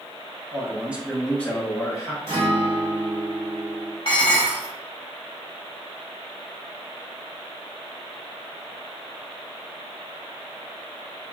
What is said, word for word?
All at once, we're going to loops out of the water. Ha.